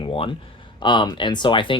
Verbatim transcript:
one. Um, and so I think